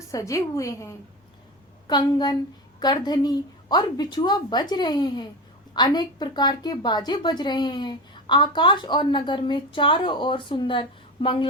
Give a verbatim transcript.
सजे हुए हैं। कंगन, करधनी और बिछुआ बज रहे हैं। अनेक प्रकार के बाजे बज रहे हैं। आकाश और नगर में चारों ओर सुंदर मंगला